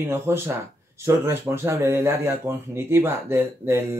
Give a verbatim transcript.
Hinojosa, soy responsable del área cognitiva de, del